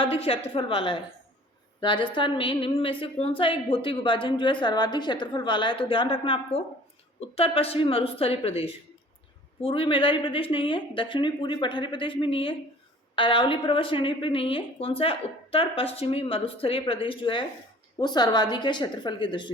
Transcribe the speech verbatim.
सर्वाधिक क्षेत्रफल वाला है? राजस्थान में निम्न में से कौन सा एक भौतिक विभाजन जो है सर्वाधिक क्षेत्रफल वाला है? तो ध्यान रखना आपको, उत्तर पश्चिमी मरुस्थलीय प्रदेश। पूर्वी मैदानी प्रदेश नहीं है, दक्षिणी पूर्वी पठारी प्रदेश भी नहीं है, अरावली पर्वत श्रेणी पे नहीं है। कौन सा है? उत्तर पश्चिमी मरुस्थलीय प्रदेश जो है वो सर्वाधिक है क्षेत्रफल की दृष्टि